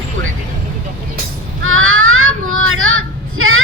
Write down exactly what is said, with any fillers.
করে দিন।